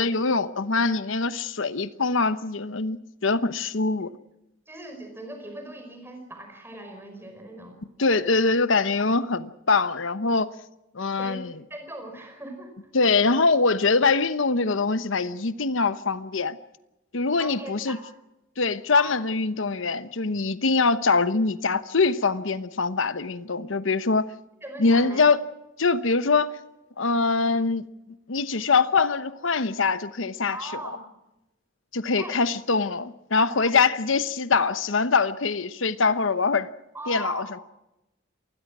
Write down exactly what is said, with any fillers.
游泳的话，你那个水一碰到自己的时候，觉得很舒服，就是整个皮肤都已经开始打开了，有没有觉得那种？对对对，就感觉游泳很棒。然后，嗯，在动。对，然后我觉得吧，运动这个东西吧，一定要方便。就如果你不是对专门的运动员，就你一定要找离你家最方便的方法的运动。就比如说，你能要，就比如说，嗯，你只需要换个换一下就可以下去了，就可以开始动了。然后回家直接洗澡，洗完澡就可以睡觉或者玩会儿电脑什么。